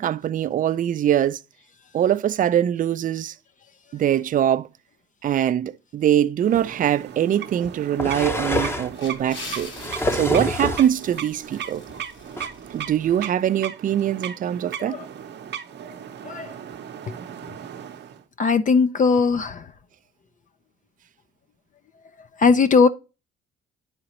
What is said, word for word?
company all these years all of a sudden loses their job and they do not have anything to rely on or go back to. So, what happens to these people? Do you have any opinions in terms of that? I think, uh, as you told,